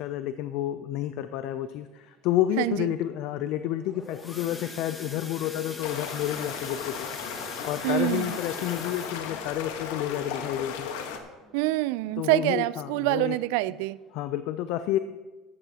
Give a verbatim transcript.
शायद है, लेकिन वो नहीं कर पा रहा है वो चीज़। तो वो भी हाँ एक जी। रिलेटिव अ, रिलेटिबिलिटी के फैक्टर की वजह से शायद उधर मूड होता था, तो उधर मेरे भी आँखें गिरती थी। और तारे हुँ। ज़मीन पर ऐसी मूवी है कि मतलब सारे बच्चों को ले जाके दिखाई गई थी। हुँ, तो सही वो कह भी रहे हैं आप, हाँ, स्कूल वो वालों ने एक दिखाई थी। हाँ, बिल्कुल, तो काफ़ी